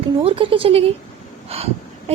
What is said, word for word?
Ignore करके चली गई।